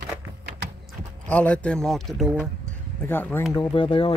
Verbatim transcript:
I'll let them lock the door. They got Ring doorbell. They already